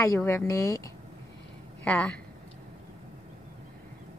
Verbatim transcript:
อยู่แบบนี้ค่ะ